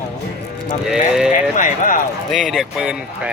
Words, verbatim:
เย้แพ็คใหม่เปล่านี่เด็กปืน